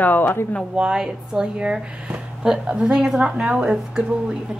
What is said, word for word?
So I don't even know why it's still here. But the thing is, I don't know if Goodwill will even